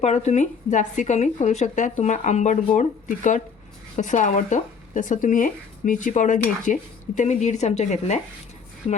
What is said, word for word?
पण तुम्ही जास्ती कमी करू शकता. तुम्हाला आंबट गोड तिखट कसं आवडतं तसं तुम्ही हे मिरची पावडर घ्यायची आहे. इथे मी दीड चमचा घेतला आहे.